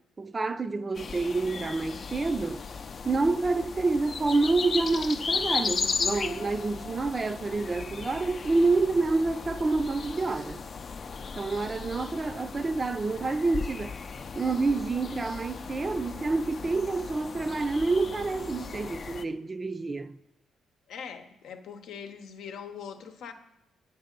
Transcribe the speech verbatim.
O fato de você entrar mais cedo não caracteriza como jornada de trabalho. Bom, a gente não vai autorizar essas horas e muito menos vai ficar como banco de horas. São horas não autorizadas, não faz sentido um vigia entrar mais cedo, sendo que tem pessoas trabalhando e não parece de serviço dele, de vigia. É, é porque eles viram o outro fator.